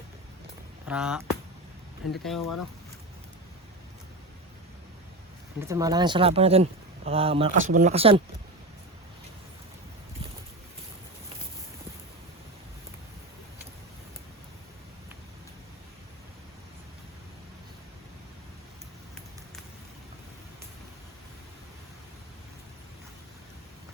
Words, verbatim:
para hindi tayo ano hindi tayo malangin sa laban natin, para malakas malakas yan.